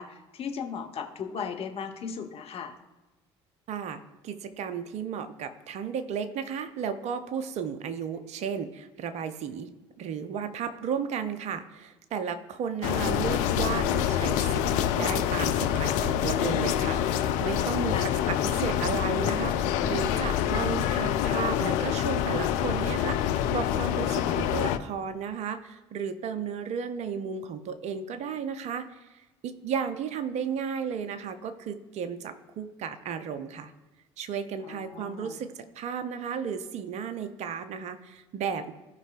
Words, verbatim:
ที่จะเหมาะกับทุกวัยได้มากที่สุดอะค่ะค่ะกิจกรรมที่เหมาะกับทั้งเด็กเล็กนะคะแล้วก็ผู้สูงอายุเช่นระบายสีหรือวาดภาพร่วมกันค่ะแต่ละคนนะคะเลือกวาดระบายสีได้ตามสไตล์ของตัวเองเลยค่ะไม่ต้องมีลักษณะพิเศษอะไรนะคะหรืออยากให้ทางภาพแล้วก็ช่วยแต่ละคนเนี่ยค่ะบอกความรู้สึกในตัวละครนะคะหรือเติมเนื้อเรื่องในมุมของตัวเองก็ได้นะคะ อีกอย่างที่ทำได้ง่ายเลยนะคะก็คือเกมจับคู่การ์ดอารมณ์ค่ะช่วยกันอ๋อทายความรู้สึกจากภาพนะคะหรือสีหน้าในการ์ดนะคะแบบ